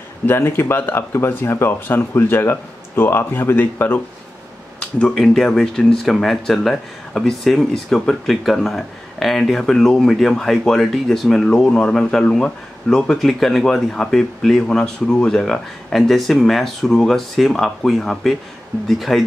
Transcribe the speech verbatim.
जाने के बाद आपके पास यहाँ पे ऑप्शन खुल जाएगा। तो आप यहाँ पे देख पा रहे हो जो इंडिया वेस्ट इंडीज़ का मैच चल रहा है, अभी सेम इसके ऊपर क्लिक करना है। एंड यहाँ पे लो, मीडियम, हाई क्वालिटी, जैसे मैं लो नॉर्मल कर लूँगा। लो पे क्लिक करने के बाद यहाँ पे प्ले होना शुरू हो जाएगा। एंड जैसे मैच शुरू होगा सेम आपको यहाँ पे दिखाई